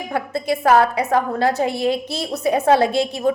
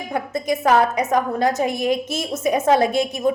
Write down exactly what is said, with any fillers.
भक्त के साथ ऐसा होना चाहिए कि उसे ऐसा लगे कि वो